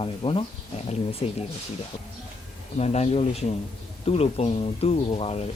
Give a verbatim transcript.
မယ်ပေါ့နော်အဲအဲ့လိုမျိုးစိတ်လေးတော့ရှိတယ်ဟုတ်အမှန်တိုင်းပြောလို့ရှိရင်သူ့လိုပုံသူ့ဟိုပါ